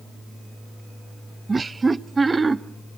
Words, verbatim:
(no speech)